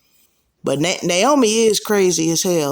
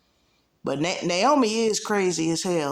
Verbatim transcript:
But Na- Naomi is crazy as hell.